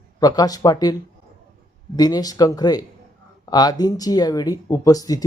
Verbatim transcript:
प्रकाश पाटील, दिनेश कंखरे आदींची यावेळी उपस्थिती